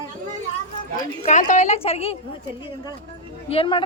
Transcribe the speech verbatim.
ಕಾಲ್ ತೊಳೆಲ್ಲ ಚರ್ಗಿ ಏನ್ ಮಾಡ